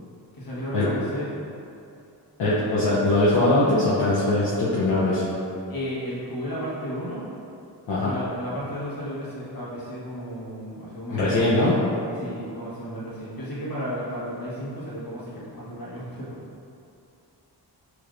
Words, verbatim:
que salieron Ahí, recientemente. ahí, o sea, ¿lo dejó antes o apenas fue tu primera vez? Eh, el- jugué la parte uno y Ajá. la, la parte dos salió reci- a P C como hace un mes. Recién, ¿no? Sí, como hace un mes recién. Yo sé que para, para Play cinco salió como hace ya como más de un año, pero